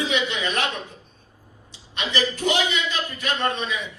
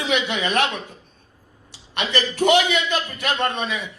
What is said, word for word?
ಎಲ್ಲ ಗೊತ್ತು. ಅದಕ್ಕೆ ಜೋಗಿ ಅಂತ ಪಿಕ್ಚರ್ ಮಾಡಿದವನೆ